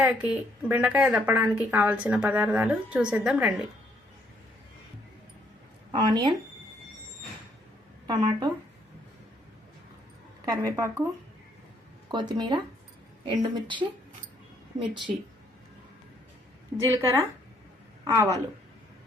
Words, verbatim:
బెండకాయకి బెండకాయ దప్పడానికి కావాల్సిన పదార్థాలు చూసేద్దాం రండి. ఆనియన్, టమాటో, కరివేపాకు, కొత్తిమీర, ఎండుమిర్చి, మిర్చి, జీలకర్ర, ఆవాలు.